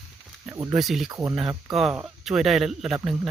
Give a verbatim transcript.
อุดด้วยซิลิโคนนะครับก็ช่วยได้ระดับหนึ่งนะ